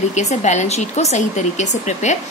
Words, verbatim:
तरीके से balance sheet को सही तरीके से प्रिपेयर